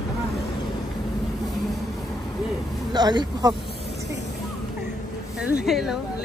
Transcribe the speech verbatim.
Lollipop ले लो।